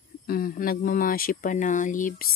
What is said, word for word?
Mm, nagmamashi pa na leaves.